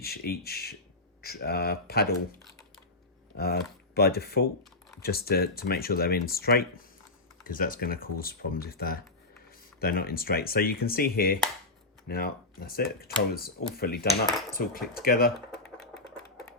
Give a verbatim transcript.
each, each uh, paddle uh, by default, just to, to make sure they're in straight, because that's going to cause problems if they're, they're not in straight. So you can see here, now that's it, the controller's all fully done up, it's all clicked together.